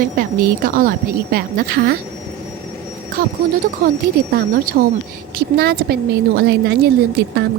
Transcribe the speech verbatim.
แบบนี้ก็อร่อยไปอีกแบบนะคะขอบคุณทุกๆคนที่ติดตามรับชมคลิปหน้าจะเป็นเมนูอะไรนั้นอย่าลืมติดตาม